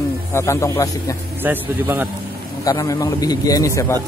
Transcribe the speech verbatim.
kantong plastiknya. Saya setuju banget. Karena memang lebih higienis ya Pak.